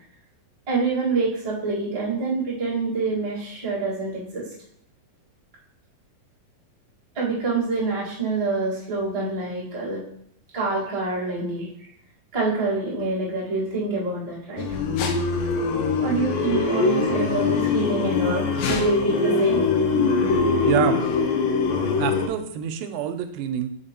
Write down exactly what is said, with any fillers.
Everyone wakes up late and then pretend the mesh uh, doesn't exist. It becomes a national uh, slogan like uh, Kal Karlengi. Kal Karlengi, like that. We'll think about that, right? What do you think honestly about this feeling and all? Do you feel the same? Yeah, after finishing all the cleaning,